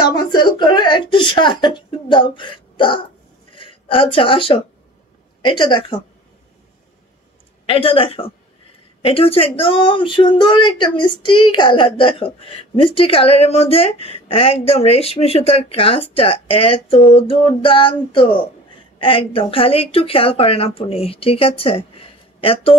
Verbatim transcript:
জামা সেল করে একটা শার্ট দাও তা। আচ্ছা আসো, এটা দেখো, এটা দেখো, এটা হচ্ছে একদম সুন্দর একটা মিষ্টি কালার। দেখো মিষ্টি কালারের মধ্যে একদম রেশমি সুতার কাজটা এত দুর্দান্ত, একদম খালি একটু খেয়াল করেন আপনি, ঠিক আছে? এত